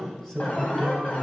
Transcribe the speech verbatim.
Cette rencontre